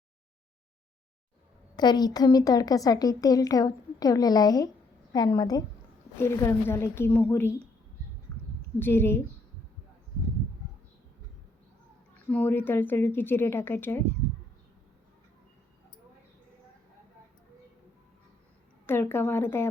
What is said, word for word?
तर इथं मी तडक्यासाठी तेल ठेव ठेवलेलं आहे पॅनमध्ये. तेल गरम झाले की मोहरी, जिरे, मोहरी तळतळली की जिरे टाकायचे आहे. तडका वाढत आहे